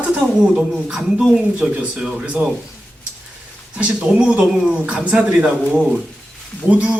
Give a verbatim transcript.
따뜻하고 너무 감동적이었어요. 그래서 사실 너무너무 감사드리다고 모두